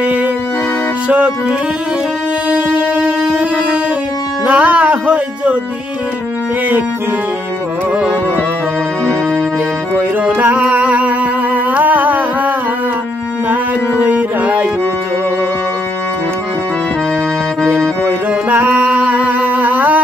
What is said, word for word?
সখী না হয় যদি একই মন কইরো না না কইরাই কইরো না।